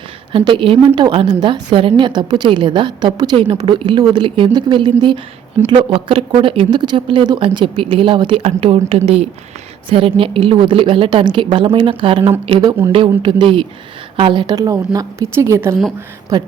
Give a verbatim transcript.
అంటే ఏమంటావు ఆనంద, శరణ్య తప్పు చేయలేదా? తప్పు చేయనప్పుడు ఇల్లు వదిలి ఎందుకు వెళ్ళింది? ఇంట్లో ఒక్కరికి కూడా ఎందుకు చెప్పలేదు అని చెప్పి లీలావతి అంటూ ఉంటుంది. శరణ్య ఇల్లు వదిలి వెళ్ళటానికి బలమైన కారణం ఏదో ఉండే ఉంటుంది. ఆ లెటర్లో ఉన్న పిచ్చి గీతలను పట్టి